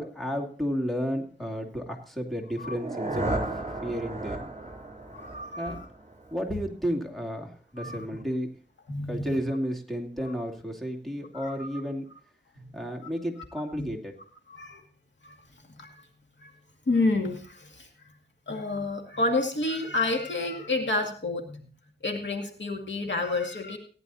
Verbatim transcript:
have to learn uh, to accept the difference instead of fearing them. Uh, what do you think? Uh, does a multiculturalism is strengthen our society or even uh, make it complicated? Hmm. Uh, honestly, I think it does both. It brings beauty, diversity,